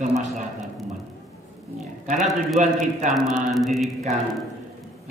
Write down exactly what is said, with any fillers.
kemaslahatan umat. Ya, karena tujuan kita mendirikan